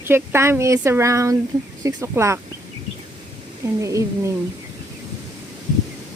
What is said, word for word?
Check time is around six o'clock in the evening.